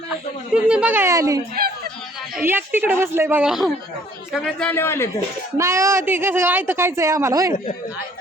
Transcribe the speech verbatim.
तुम्ही बघाय आली एक तिकडे बसलंय बघा सगळे झाले वाले तर नाही हो ते कसं आयतं खायचंय आम्हाला होय